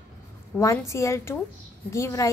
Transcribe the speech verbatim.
one C L two, give rise